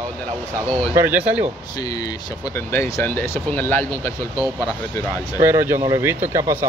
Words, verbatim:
Del abusador. ¿Pero ya salió? Sí, se fue tendencia. Ese fue en el álbum que soltó para retirarse. Pero yo no lo he visto. ¿Qué ha pasado?